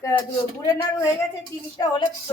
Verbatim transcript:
গুড়ের নাড়ু হয়ে গেছে, চিনিটা হলে